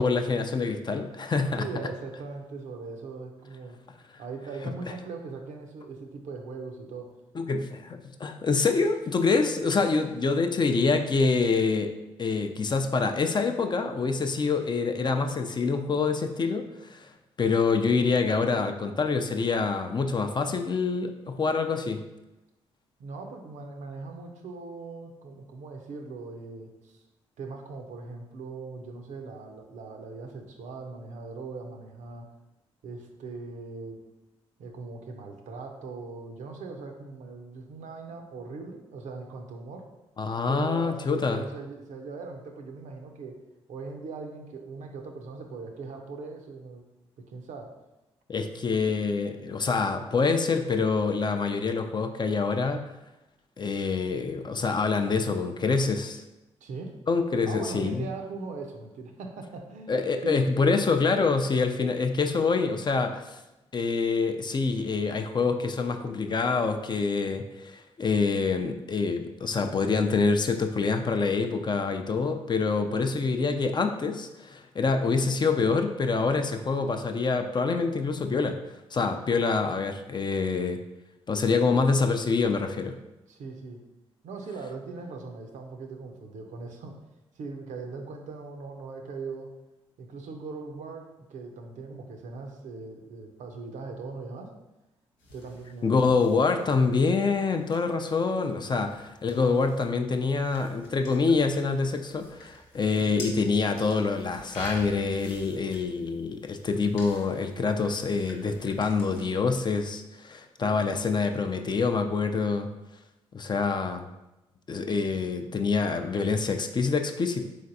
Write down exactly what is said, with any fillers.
Por la generación de cristal. Sí, exactamente sobre eso. Es como, ahí, ahí está muy complejo que saquen ese, ese tipo de juegos y todo. ¿En serio? ¿Tú crees? O sea, yo, yo de hecho diría que eh, quizás para esa época hubiese sido, era, era más sensible un juego de ese estilo, pero yo diría que ahora al contrario sería mucho más fácil jugar algo así. No, porque mane- maneja mucho, ¿cómo, cómo decirlo? Eh, temas como, por ejemplo, yo no sé, la, la, la vida sexual, maneja drogas, maneja, este, eh, como que maltrato, yo no sé, o sea, como, eh, es una vaina horrible, o sea, en cuanto a humor, pero Ah, así chuta. se, se, se lleva adelante, pues yo me imagino que hoy en día alguien que, una que otra persona se podría quejar por eso, ¿no? Pues quién sabe. Es que, o sea, puede ser, pero la mayoría de los juegos que hay ahora, eh, o sea, hablan de eso con creces. ¿Sí? Con Ah, creces, bueno, el sí. G T A uno eso, mentira. Eh, eh, eh, por eso, claro, sí, al final, es que eso voy, o sea, eh, sí, eh, hay juegos que son más complicados, que, eh, eh, o sea, podrían tener ciertos problemas para la época y todo, pero por eso yo diría que antes era, hubiese sido peor, pero ahora ese juego pasaría probablemente incluso piola. O sea, piola, a ver, eh, pasaría como más desapercibido, me refiero. Sí, sí. No, sí, la verdad tienes razón, ahí estaba un poquito confundido con eso. Sí, cayendo en cuenta no, no, no había caído. Incluso God of War, que también tiene como que escenas eh, eh, para subidas de tono y demás. Entonces también me, God me of parece. War también, toda la razón. O sea, el God of War también tenía, entre comillas, escenas de sexo. Eh, y tenía todo lo, la sangre, el, el- este tipo, el Kratos eh, destripando dioses. Estaba la escena de Prometeo, me acuerdo. O sea, eh, tenía violencia explícita, explícita.